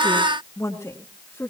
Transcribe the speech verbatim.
one thing. For